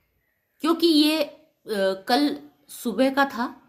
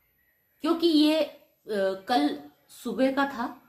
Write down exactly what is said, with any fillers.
क्योंकि ये आ, कल सुबह का था